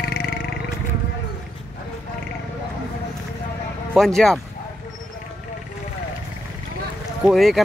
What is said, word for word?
पंजाब को एक